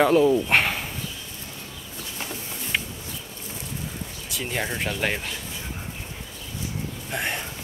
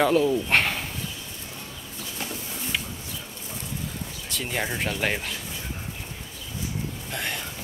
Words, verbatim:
喽，今天是真累了，哎呀。